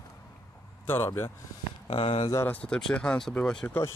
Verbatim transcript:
to robię. E, zaraz tutaj przyjechałem sobie właśnie kosić.